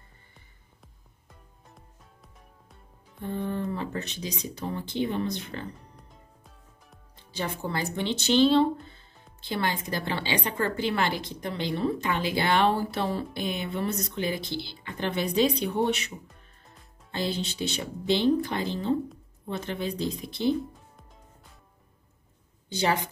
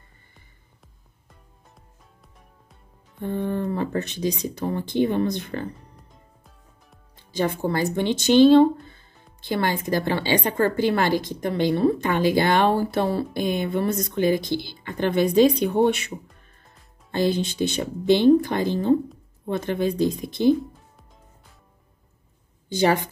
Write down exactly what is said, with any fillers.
Hum, a partir desse tom aqui, vamos ver. Já ficou mais bonitinho. O que mais que dá pra... Essa cor primária aqui também não tá legal, então, é, vamos escolher aqui através desse roxo. Aí, a gente deixa bem clarinho, ou através desse aqui. Já ficou